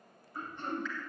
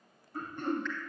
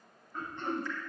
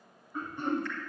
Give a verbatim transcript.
(no speech)